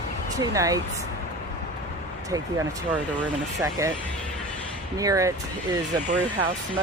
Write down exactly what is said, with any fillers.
two nights. Take you on a tour of the room in a second. Near it is a brew house.